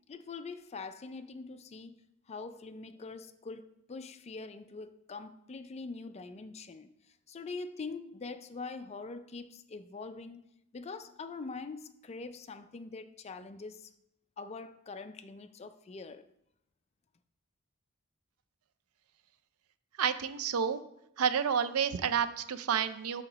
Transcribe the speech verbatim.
It will be fascinating to see how filmmakers could push fear into a completely new dimension. So, do you think that's why horror keeps evolving? Because our minds crave something that challenges our current limits of fear. I think so. Horror always adapts to find new